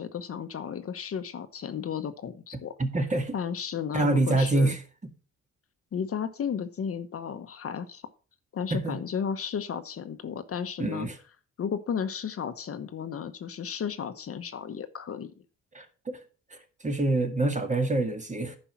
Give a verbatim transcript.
谁都想找一个事少钱多的工作，但是呢，还要离家近，离家近不近倒还好，但是反正就要事少钱多。但是呢，嗯，如果不能事少钱多呢，就是事少钱少也可以。就是能少干事儿就行。